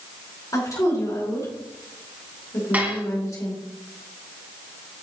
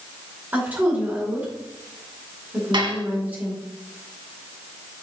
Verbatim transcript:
I've told you I would. The girl went in.